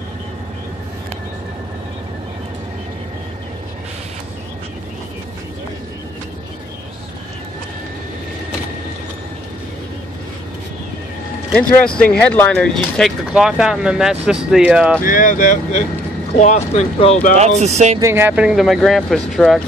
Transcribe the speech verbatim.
Interesting headliner. You take the cloth out and then that's just the... Uh, yeah, that, that cloth thing fell down. That's the same thing happening to my grandpa's truck.